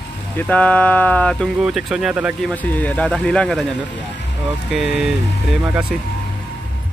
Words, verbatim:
Kita tunggu cek soundnya lagi, masih ada tahlilan katanya Lur. Ya. Oke, terima kasih.